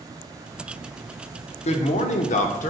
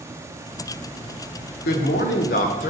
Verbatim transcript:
Good morning, doctor.